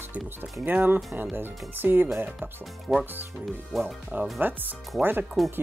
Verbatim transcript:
Steel stick again, and as you can see, the caps lock works really well. Uh, that's quite a cool key